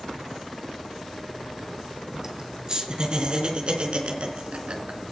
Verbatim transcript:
(no speech)